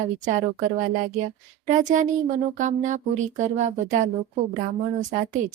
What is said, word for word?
વિચારો કરવા લાગ્યા. રાજાની મનોકામના પૂરી કરવા બધા લોકો બ્રાહ્મણો સાથે